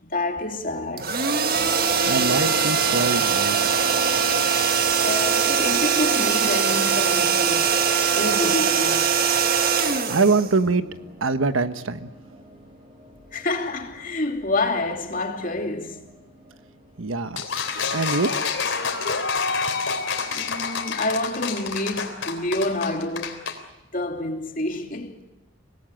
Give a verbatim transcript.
That is sad. My life feels sorry now. Uh, so if you could meet any scientist, who would it be? I want to meet Albert Einstein. Why? Smart choice. Yeah. And you? Mm, I want to meet Leonardo da Vinci.